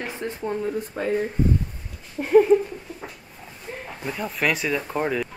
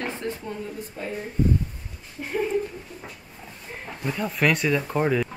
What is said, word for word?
Just this one little spider. Look how fancy that card is.